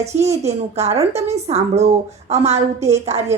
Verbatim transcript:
છીએ તેનું કારણ તમે સાંભળો. અમારું તે કાર્ય